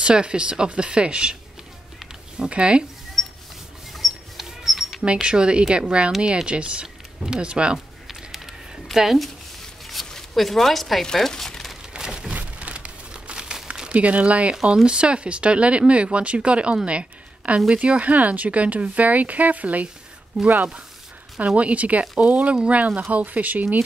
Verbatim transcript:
surface of the fish. Okay, make sure that you get round the edges as well. Then with rice paper, you're going to lay it on the surface. Don't let it move once you've got it on there. And with your hands, you're going to very carefully rub. And I want you to get all around the whole fish. So you need